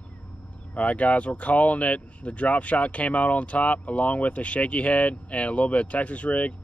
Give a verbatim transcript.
All right, guys, we're calling it. The drop shot came out on top along with the shaky head and a little bit of Texas rig.